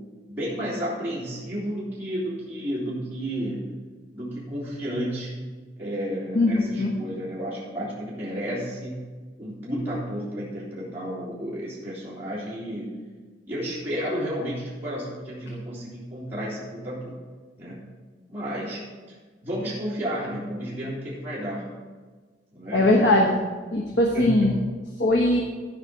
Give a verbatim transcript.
Bem mais apreensivo do que do que do que do que confiante, eh, nessa Uhum. escolha, né. Eu acho que o Batman ele merece um puta ator pra interpretar o o esse personagem e e eu espero realmente de coração que o James Gunn consiga encontrar esse puta ator, né. Mas vamos confiar, né, vamos ver no que que vai dar, É né. verdade. E tipo assim, foi